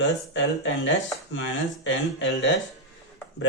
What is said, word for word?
plus L n dash minus N L dash